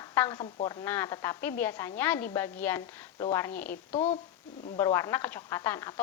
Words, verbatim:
matang sempurna, tetapi biasanya di bagian luarnya itu berwarna kecoklatan atau